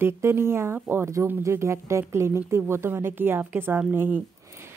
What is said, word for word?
देखते नहीं हैं आप। और जो मुझे घैक टैक क्लिनिक थी वो तो मैंने किया आपके सामने ही।